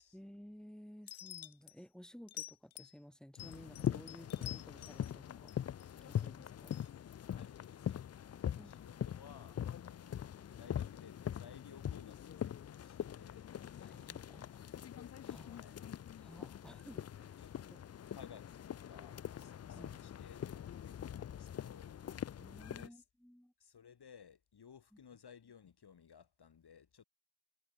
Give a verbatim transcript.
ええ、そうなんだ。え、お仕事とかってすいません、ちなみになんかどういうところでされてるとか聞いていいですか？はい、そうですね。お仕事は、大学でデザインを講座する仕事をしてます。はい。あ、海外の人とか接してっていうことなんですけど、で、それで洋服の材料に興味があったんで、ちょっと